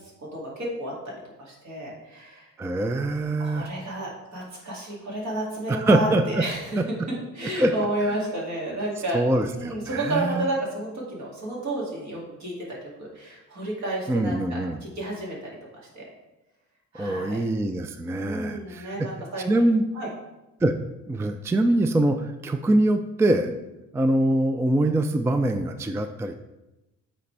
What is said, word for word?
すことが結構あったりとかして、へえ。これが懐かしい、これが夏メロかって思いましたね。なんか、そうですようん、そこからまたなんね。かその時の、その当時によく聴いてた曲、掘り返してなんうんうんうん。か聴き始めたりとかして。おお、はい。いいですね。うーん、ね、え、なんか最ちなみにはい。え、ごめんなさい。ちなみにその曲によって、あの、思い出す場面が違ったり